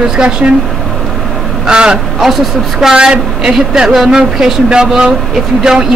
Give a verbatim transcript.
discussion. Uh, also subscribe and hit that little notification bell below. If you don't, you